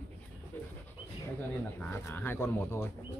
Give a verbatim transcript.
Thế cho nên là thả thả hai con một thôi.